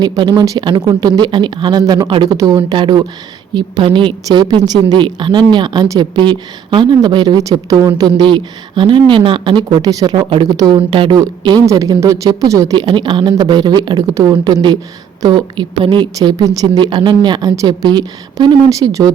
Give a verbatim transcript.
పని మనిషి అనుకుంటుంది అని ఆనందను అడుగుతూ ఉంటాడు. ఈ పని చేపించింది అనన్య అని చెప్పి ఆనంద భైరవి చెప్తూ ఉంటుంది. అనన్యనా అని కోటేశ్వరరావు అడుగుతూ ఉంటాడు. ఏం జరిగిందో చెప్పు జ్యోతి అని ఆనంద భైరవి అడుగుతూ ఉంటుంది. తో ఈ పని చేపించింది అనన్య అని చెప్పి పని మనిషి జ్యోతి